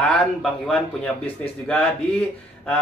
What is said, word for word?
Dan Bang Iwan punya bisnis juga di uh,